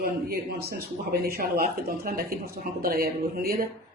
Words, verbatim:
iyaguna san iskugu habayna insha Allah waa arki doontaan laakiin horta waxaan ku darayaa buurniyada